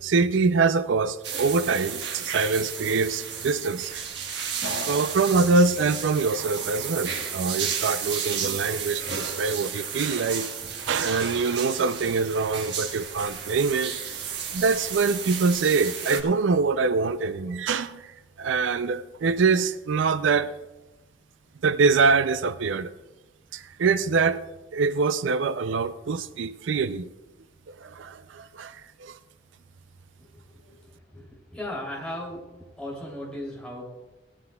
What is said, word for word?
Safety has a cost. Over time, silence creates distance uh, from others and from yourself as well. Uh, you start losing the language to describe what you feel like, and you know something is wrong, but you can't name it. That's when people say, I don't know what I want anymore. And it is not that the desire disappeared, it's that it was never allowed to speak freely. Yeah, I have also noticed how